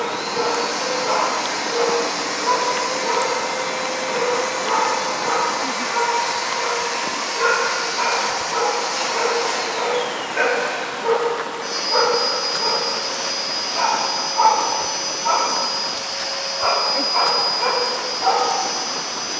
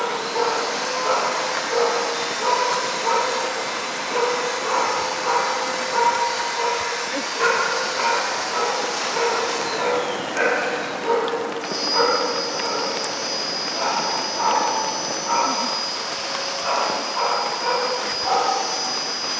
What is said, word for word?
(no speech)